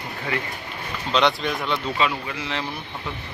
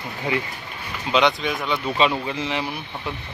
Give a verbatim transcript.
घरी बराच वेळ झाला दुकान उघडलं नाही म्हणून आपण